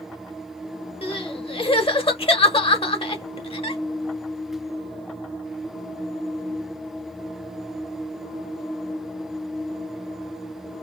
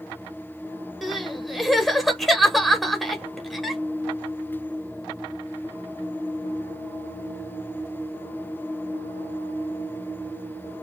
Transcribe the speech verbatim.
Oh, God.